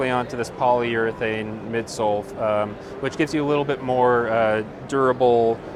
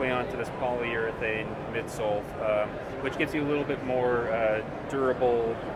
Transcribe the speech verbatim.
onto this polyurethane midsole, um, which gives you a little bit more uh, durable